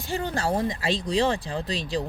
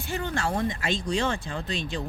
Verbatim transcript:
새로 나온 아이고요. 저도 이제